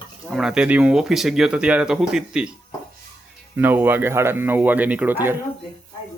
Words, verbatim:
હમણાં તે દી હું ઓફિસે ગયો તો ત્યારે તો સૂતી જ હતી. નવ વાગે સાડા નવ વાગે નીકળો ત્યારે